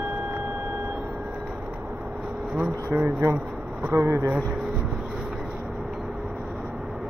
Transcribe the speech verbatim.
Ну все, идем проверять.